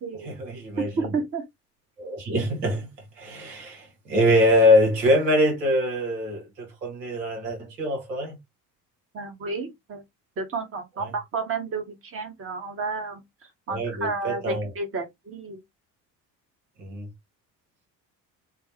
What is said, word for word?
Oui, j'imagine. Et euh, tu aimes aller te, te promener dans la nature en forêt? Ben oui, euh, de temps en temps, Ouais. parfois même le week-end, euh, on va entre Ouais, vous le faites avec en... des amis. Mhm.